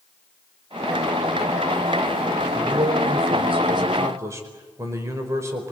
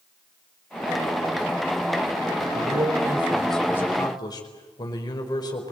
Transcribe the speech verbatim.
Zero influence is accomplished when the universal